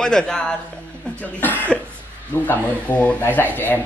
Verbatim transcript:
Ôi giời. Ra trước đi. Đúng cảm ơn cô đã dạy cho em.